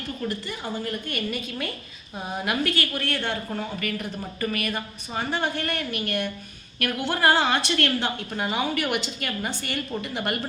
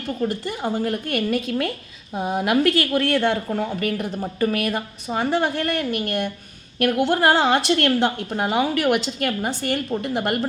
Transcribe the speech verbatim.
மதிப்பு கொடுத்து அவங்களுக்கு என்றைக்குமே நம்பிக்கைக்குரியதாக இருக்கணும் அப்படின்றது மட்டுமே தான். ஸோ அந்த வகையில் நீங்கள் எனக்கு ஒவ்வொரு நாளும் ஆச்சரியம் தான். இப்போ நான் லாங் டியூ வச்சுருக்கேன் அப்படின்னா சேல் போட்டு இந்த பல்பு